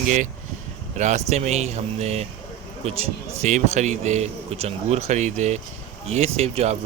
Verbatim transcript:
रास्ते में ही हमने कुछ सेब ख़रीदे, कुछ अंगूर ख़रीदे। ये सेब जो आप